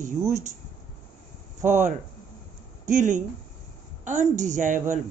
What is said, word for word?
used for killing undesirable